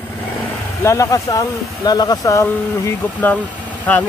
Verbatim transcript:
lalakas ang lalakas ang higop ng hangin.